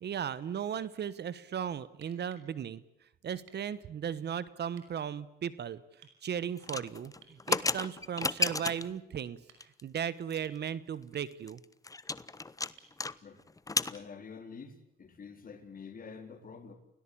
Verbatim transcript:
Yeah, no one feels strong in the beginning. Strength does not come from people cheering for you, it comes from surviving things that were meant to break you. But when everyone leaves, it feels like maybe I am the problem.